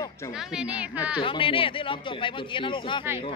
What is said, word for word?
น้องเนเน่ค่ะน้องเนเน่ที่ร้องจบไปเมื่อกี้นะลูกเนาะ